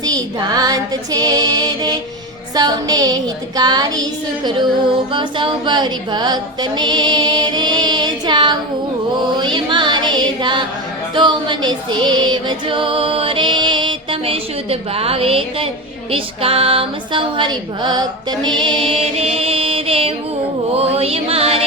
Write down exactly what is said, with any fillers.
સિદ્ધાંત છે રે સૌને હિતકારી સુખરૂપ સૌ ભરી ભક્તને રે જાવું હોય મારે ધામ તો મને સેવજો રે તમે શુદ્ધ ભાવે કર નિષ્કામ સૌ હરિ ભક્તને રે રેવું હોય મારે